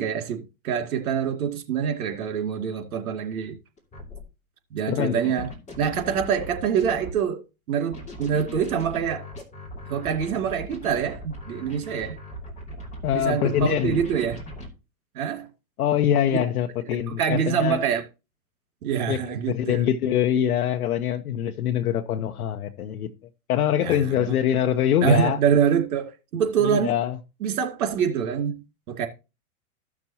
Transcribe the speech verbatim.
kayak si kayak cerita Naruto itu sebenarnya keren kalau di mau ditonton lagi jalan Keren ceritanya. tuh. Nah kata-kata kata juga itu Naruto Naruto itu sama kayak Hokage sama kayak kita ya di Indonesia ya bisa Eh, berbakti presiden. gitu ya. Hah? Oh iya iya seperti Hokage sama katanya kayak ya yang gitu. presiden gitu iya katanya Indonesia ini negara Konoha katanya gitu. Karena mereka terinspirasi dari Naruto juga. Nah, dari Naruto kebetulan Iya. bisa pas gitu kan. Oke.